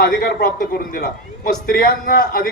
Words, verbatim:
अधिकार प्राप्त करून दिला. मग स्त्रियांना अधिकार